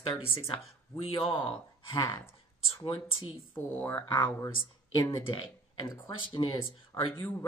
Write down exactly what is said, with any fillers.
thirty-six hours. We all have twenty-four hours in the day. And the question is, are you